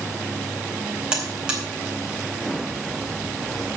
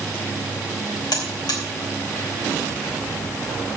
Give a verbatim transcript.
(no speech)